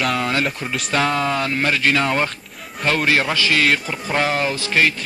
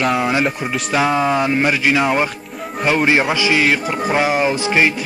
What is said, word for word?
أنا لكردستان مرجنا وقت هوري رشي قرقرا وسكيت